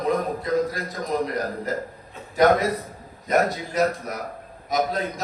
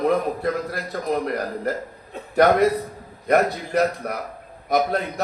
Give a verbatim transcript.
मुख्यमंत्र्यांच्या मुळे मिळालेलं आहे. त्यावेळेस या जिल्ह्यातला आपला